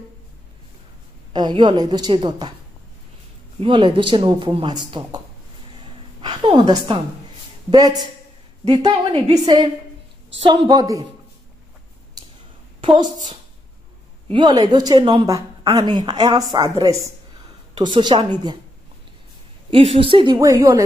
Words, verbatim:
Yul Edochie daughter. Yul Edochie no open mouth talk. I don't understand. But the time when it be say somebody post Yul Edochie number and house address to social media, if you see the way Yul